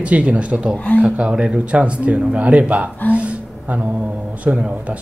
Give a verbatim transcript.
地域の人と関われるチャンスっていうのがあれば、はいはい、あのそういうのが私